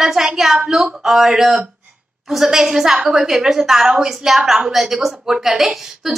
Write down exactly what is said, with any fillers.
चाहेंगे आप लोग, और हो सकता है इसमें से आपका कोई फेवरेट सितारा हो, इसलिए आप राहुल वैद्य को सपोर्ट कर दें। तो